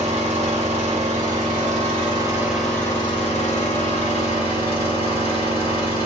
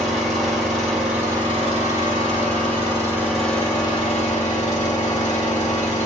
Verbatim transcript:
(no speech)